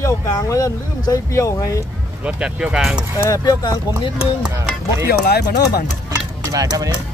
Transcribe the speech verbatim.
เปรี้ยวกลางไว้ลืมใส่เปรี้ยวไงรสจัดเปรี้ยวกลางเออเปรี้ยวกลางผมนิดนึงบ่เปรี้ยวหลายบ่เนาะบังกี่บาทครับวันนี้